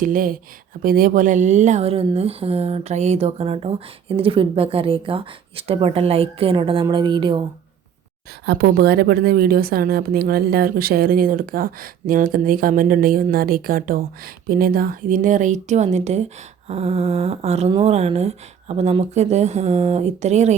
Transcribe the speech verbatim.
ഇല്ലേ? അപ്പോൾ ഇതേപോലെ എല്ലാവരും ഒന്ന് ട്രൈ ചെയ്ത് നോക്കണം കേട്ടോ. എന്നിട്ട് ഫീഡ്ബാക്ക് അറിയിക്കുക. ഇഷ്ടപ്പെട്ടാൽ ലൈക്ക് ചെയ്യണം കേട്ടോ നമ്മുടെ വീഡിയോ. അപ്പോൾ ഉപകാരപ്പെടുന്ന വീഡിയോസാണ്. അപ്പോൾ നിങ്ങളെല്ലാവർക്കും ഷെയർ ചെയ്ത് കൊടുക്കുക. നിങ്ങൾക്ക് എന്തെങ്കിലും കമൻറ്റ് ഉണ്ടെങ്കിൽ ഒന്ന് അറിയിക്കുക കേട്ടോ. പിന്നെ ഇതാ ഇതിൻ്റെ റേറ്റ് വന്നിട്ട് അറുന്നൂറാണ്. അപ്പോൾ നമുക്കിത് ഇത്രയും